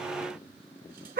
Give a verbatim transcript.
(no speech)